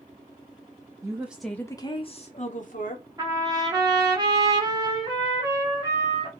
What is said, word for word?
You have stated the case, Oglethorpe.